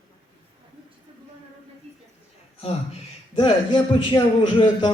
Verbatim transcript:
А, да, я почав уже там.